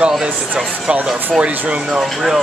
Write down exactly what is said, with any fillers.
All this, it's a, called our forties room, no real